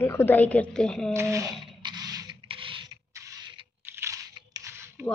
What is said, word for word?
खुदाई करते हैं।